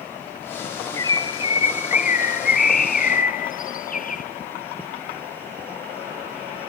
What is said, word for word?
(no speech)